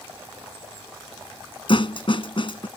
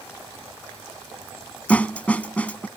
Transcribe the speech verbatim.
(no speech)